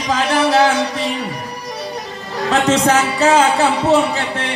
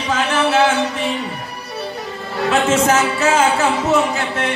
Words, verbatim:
Padang Lanting Batu Sangka Kampung Kete